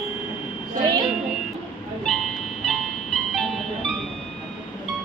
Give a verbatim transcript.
Three.